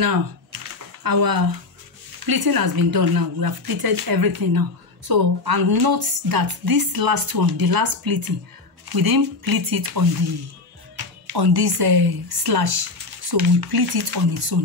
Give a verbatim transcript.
Now, our pleating has been done now. We have pleated everything now. So, and note that this last one, the last pleating, we didn't pleat it on the on this uh, slash. So we pleat it on its own.